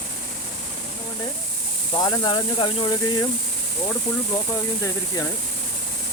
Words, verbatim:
അതുകൊണ്ട് പാലം നിറഞ്ഞ് കവിഞ്ഞൊഴുകുകയും റോഡ് ഫുൾ ബ്ലോക്ക് ആവുകയും ചെയ്തിരിക്കുകയാണ്.